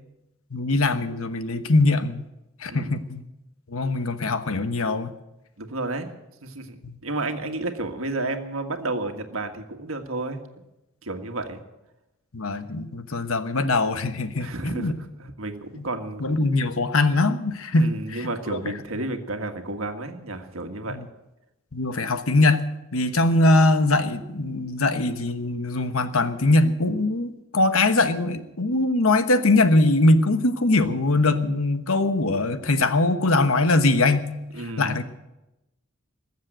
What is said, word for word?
Mình đi làm mình rồi mình lấy kinh nghiệm. Đúng không? Mình còn phải học hiểu nhiều. Đúng rồi đấy. Nhưng mà anh anh nghĩ là, kiểu, bây giờ em, ơ, bắt đầu ở Nhật Bản thì cũng được thôi, kiểu như vậy. Vâng, giờ giờ mới bắt đầu. Mình cũng còn Vẫn còn nhiều khó khăn lắm. ừm, nhưng mà, kiểu, mình thế thì mình càng càng phải cố gắng đấy, nhỉ? Kiểu như vậy. Vừa phải học tiếng Nhật, vì trong, ơ, dạy dạy thì dùng hoàn toàn tiếng Nhật, cũng có cái dạy cũng nói theo tiếng Nhật thì mình cũng không hiểu được câu của thầy giáo, cô giáo nói là gì anh. Lại Ừm. phải